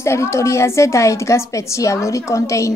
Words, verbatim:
ტერიტორიაზე დაიდგა სპეციალური კონტეინერები.